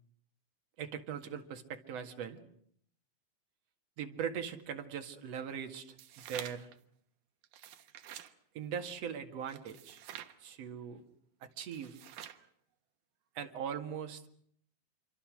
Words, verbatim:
a technological perspective as well. The British had kind of just leveraged their industrial advantage to achieve an almost